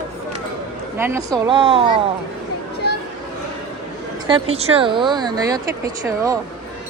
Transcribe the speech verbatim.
Dinosaur. Take picture. No, you take picture.